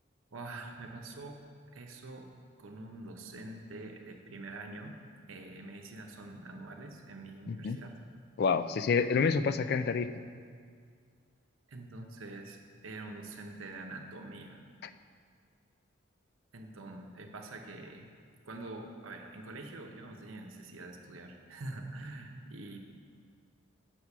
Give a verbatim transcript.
Buah, me pasó eso con un docente de primer año. Eh, medicinas son anuales en mi universidad. Wow, sí, sí, lo mismo pasa acá en Tarija. Entonces, era un docente de anatomía. Entonces, pasa que cuando, a ver, en colegio yo no tenía necesidad de estudiar. Y